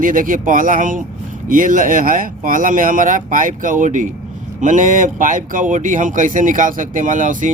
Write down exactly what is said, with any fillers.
ये देखिए पहला हम ये है पहला में हमारा पाइप का ओडी, मैंने पाइप का ओडी हम कैसे निकाल सकते हैं। मान लो